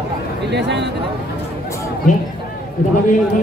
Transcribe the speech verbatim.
Ya, kita panggil